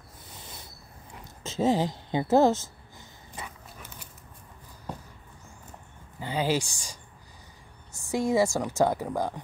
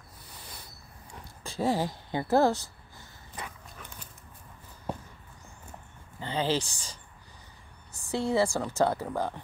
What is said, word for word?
Okay, here it goes. Nice. See, that's what I'm talking about.